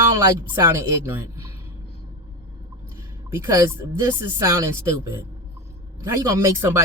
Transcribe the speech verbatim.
I don't like sounding ignorant. Because this is sounding stupid. How you gonna make somebody